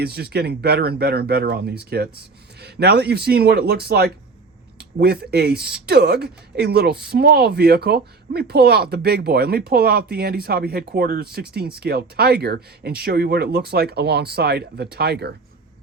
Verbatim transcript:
It's just getting better and better and better on these kits. Now that you've seen what it looks like with a Stug, a little small vehicle, let me pull out the big boy. Let me pull out the Andy's Hobby Headquarters sixteen scale Tiger and show you what it looks like alongside the Tiger.